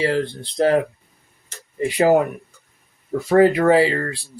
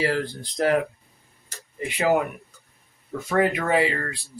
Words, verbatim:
videos and stuff is showing refrigerators and